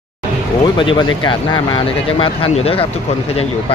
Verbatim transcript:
โอ้ยบรรยากาศหน้ามาเนี่ยก็ยังมาทันอยู่เด้อครับทุกคนเขายังอยู่